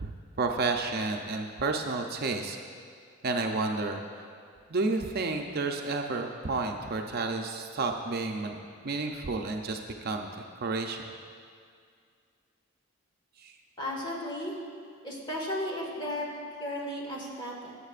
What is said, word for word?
profession, and personal taste. And I wonder, do you think there's ever a point where talents stop being me- meaningful and just become decoration? Possibly, especially if they're purely aesthetic.